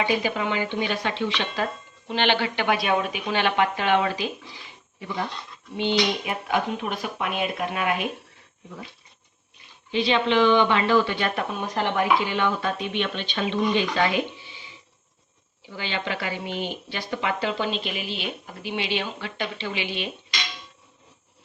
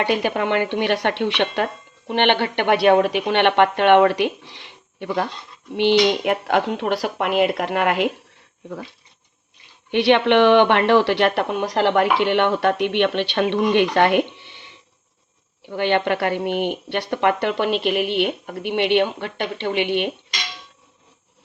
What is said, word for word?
वाटेल त्याप्रमाणे तुम्ही रस्सा ठेवू शकतात. कुणाला घट्ट भाजी आवडते, कुणाला पातळ आवडते. हे बघा, मी यात अजून थोडंसं पाणी ॲड करणार आहे. हे बघा, हे जे आपलं भांडं होतं ज्यात आपण मसाला बारीक केलेला होता ते बी आपलं छान धुवून घ्यायचं आहे. हे बघा, या प्रकारे मी जास्त पातळ पण नाही केलेली आहे, अगदी मीडियम घट्ट ठेवलेली आहे.